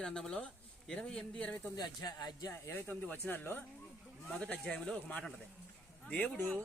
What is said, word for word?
గ్రంథంలో ఇరవై ఎనిమిది ఇరవై తొమ్మిది అధ్యాయ అధ్యాయ ఇరవై తొమ్మిది వచనాల్లో మొదటి అధ్యాయంలో ఒక మాట ఉంటది. దేవుడు